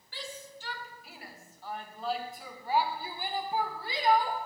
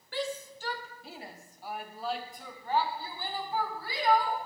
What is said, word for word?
Mister Penis, I'd like to wrap you in a burrito.